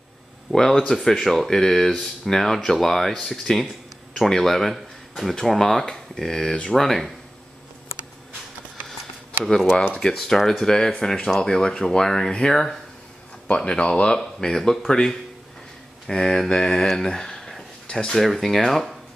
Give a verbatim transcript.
Well, it's official. It is now July sixteenth, twenty eleven, and the Tormach is running. Took a little while to get started today. I finished all the electrical wiring in here, buttoned it all up, made it look pretty, and then tested everything out.